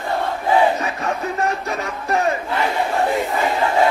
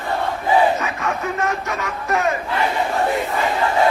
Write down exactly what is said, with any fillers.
শেখ হাসিনার জবাব দেন।